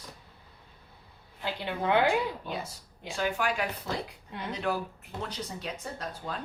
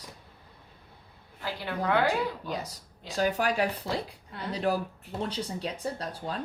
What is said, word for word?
Like in a row? Or... Yes. Yeah. So if I go flick mm. and the dog launches and gets it, that's one.